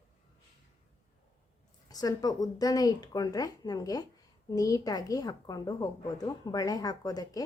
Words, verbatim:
ಸ್ವಲ್ಪ ಉದ್ದನೇ ಇಟ್ಕೊಂಡ್ರೆ ನಮಗೆ ನೀಟಾಗಿ ಹಾಕ್ಕೊಂಡು ಹೋಗ್ಬೋದು. ಬಳೆ ಹಾಕೋದಕ್ಕೆ